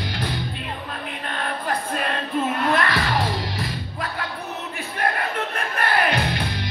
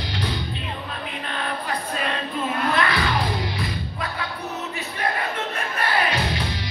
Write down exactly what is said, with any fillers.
Tem uma mina passando mal.